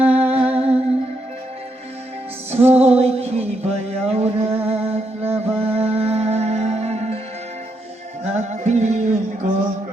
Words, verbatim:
soy